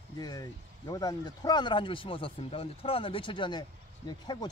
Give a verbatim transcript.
이제 여기다 이제 토란을 한 줄 심었었습니다. 근데 토란을 며칠 전에 이제 캐고